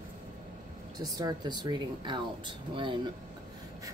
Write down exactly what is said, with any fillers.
to start this reading out when